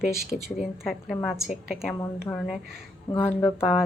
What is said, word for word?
বেশ কিছুদিন থাকলে মাছে একটা কেমন ধরনের গন্ধ পাওয়া